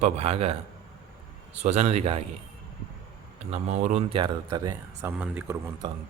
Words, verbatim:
ಸ್ವಲ್ಪ ಭಾಗ ಸ್ವಜನರಿಗಾಗಿ, ನಮ್ಮವರು ಅಂತ ಯಾರು ಇರ್ತಾರೆ, ಸಂಬಂಧಿಕರು ಮುಂತಾದಂಥ